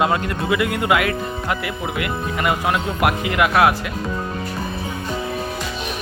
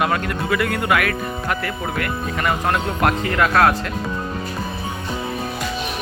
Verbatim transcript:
আমরা কিন্তু ঢুকেটে কিন্তু রাইট হাতে পড়বে। এখানে হচ্ছে অনেকগুলো পাখি রাখা আছে।